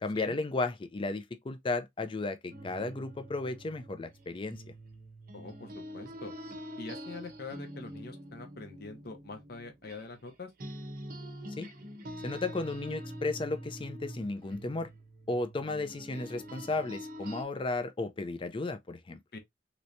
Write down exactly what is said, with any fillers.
Cambiar el lenguaje y la dificultad ayuda a que cada grupo aproveche mejor la experiencia. Oh, por supuesto. ¿Y hay señales claras de que los niños están aprendiendo más allá allá de las notas? ¿Sí? Se nota cuando un niño expresa lo que siente sin ningún temor o toma decisiones responsables, como ahorrar o pedir ayuda, por ejemplo. Sí.